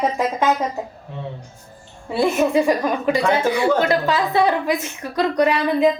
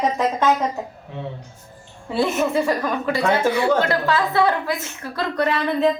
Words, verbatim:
करताय का काय करताय लेखायचं बघा मग कुठे कुठे पाच सहा रुपयाची कुरकुरे आणून देत